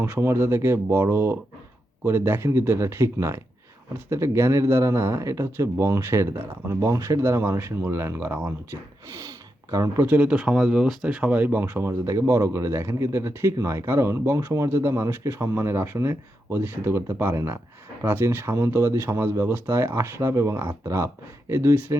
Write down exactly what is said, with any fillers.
বংশমর্যাদাকে বড় করে দেখেন, কিন্তু এটা ঠিক নয়। অর্থাৎ এটা জ্ঞানের দ্বারা না, এটা হচ্ছে বংশের দ্বারা, মানে বংশের দ্বারা মানুষের মূল্যায়ন করা অনুচিত। কারণ প্রচলিত সমাজ ব্যবস্থায় সবাই বংশমর্যাদাকে বড় করে দেখেন, কিন্তু এটা ঠিক নয়। কারণ বংশমর্যাদা মানুষকে সম্মানের আসনে অধিষ্ঠিত করতে পারে না। প্রাচীন সামন্তবাদী সমাজ ব্যবস্থায় আশরাফ এবং আতরাফ এই দুই শ্রেণী